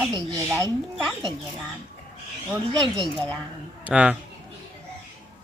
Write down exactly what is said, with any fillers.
செய்யலாம், எல்லாம் செய்யலாம், ஒளிகள் செய்யலாம். ஆ